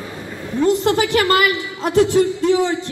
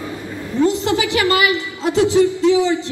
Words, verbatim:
Mustafa Kemal Atatürk diyor ki